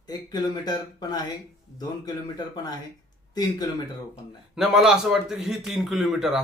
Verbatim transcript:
एक किलोमीटर पण आहे, दोन किलोमीटर पण आहे, तीन किलोमीटर पण आहे. ना मला असं वाटतं की ही तीन किलोमीटर